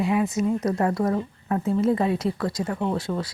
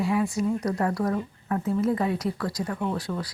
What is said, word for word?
Hands নেই, তো দাদু আর নাতি মিলে গাড়ি ঠিক করছে, দেখো বসে বসে।